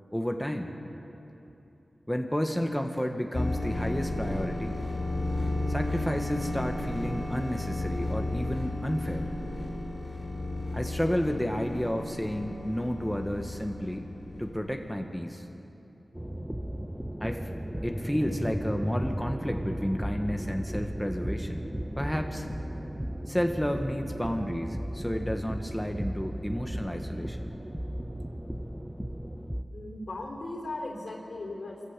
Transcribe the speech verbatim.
over time. When personal comfort becomes the highest priority, sacrifices start feeling unnecessary or even unfair. I struggle with the idea of saying no to others simply to protect my peace. I f- it feels like a moral conflict between kindness and self-preservation. Perhaps self-love needs boundaries so it does not slide into emotional isolation. Mm, Boundaries are exactly inverse.